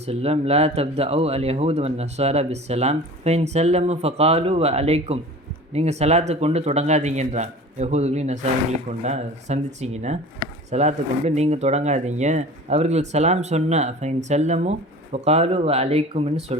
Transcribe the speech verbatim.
وسلم لا تبدأوا اليهود والنصارى بالسلام فإن سلموا فقالوا وعليكم. நீங்கள் சலாத்தை கொண்டு தொடங்காதீங்கன்றான். யஹூதுகளையும் நசாரிகளையும் கொண்டா சந்திச்சிங்கன்னா சலாத்தை கொண்டு நீங்கள் தொடங்காதீங்க. அவர்கள் சலாம் சொன்னால் ஃபைன் சல்லமும் ஃபகாலு வ அலைக்கும்னு சொல்